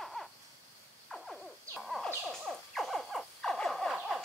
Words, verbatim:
(no speech)